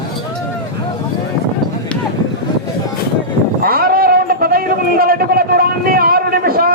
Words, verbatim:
ఆరో రౌండ్ పదహైదు వందల అడుగుల దూరాన్ని ఆరు నిమిషాలు